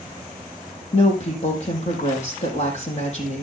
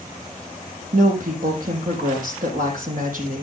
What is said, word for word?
No people can progress that lacks imagination.